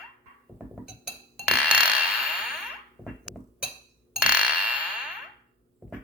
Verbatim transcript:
(no speech)